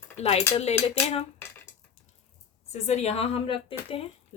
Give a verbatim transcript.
lighter ले लेते हैं हम, सिज़र यहाँ हम रख देते हैं,